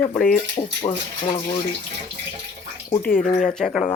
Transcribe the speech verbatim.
അപ്പോൾ ഈ ഉപ്പ് മുളക് പൊടി കൂട്ടി എരിഞ്ഞ് ചേർക്കണം.